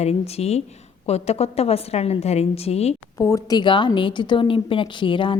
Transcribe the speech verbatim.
ధరించి కొత్త కొత్త వస్త్రాలను ధరించి పూర్తిగా నేతితో నింపిన క్షీరాన్ని